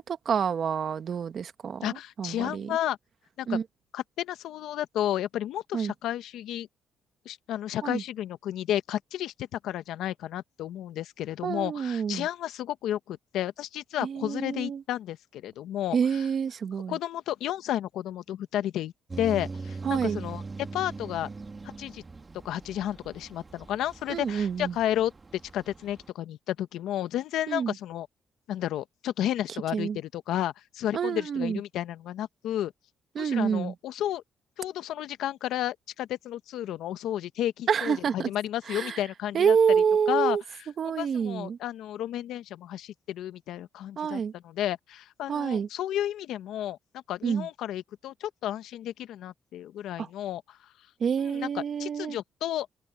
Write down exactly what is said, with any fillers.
とかはどうですあ、か？あん治まり。安は、なんか、うん。勝手な想像だと、やっぱり元はい。社会主義しあの、社はい。会主義の国でかっちりしてたからじゃないかなって思うんですけれどうも、治ーん。安はすごく良くって、私実へは子連れで行っえ。たんですけれども、へえ、すごい。子供とよんさいの子供とふたりで行って、なんはい。かその、デパートがはちじとかはちじはんとかで閉まったのかな。それで、うんうんじゃあうん。帰ろうって地下鉄の駅とかに行った時も、全然なんかうん。その、なんだろう、ちょっと変な人が歩い危険。てるとか、座りう込んでる人がいるん。みたいなのがなく、うむしろあの、んうん。おそうちょうどその時間から地下鉄の通路のお掃除、定期掃除が始まりますよみたいな感えじだったりとか、え、すもうごバスもい。あの、路面電車も走ってるみたいな感じだっはい。たので、あの、はい。そういう意味でも、なんか日うん。本から行くとちょっと安心できるなっていうぐらいあ、の、うん、なんか秩へえ。序と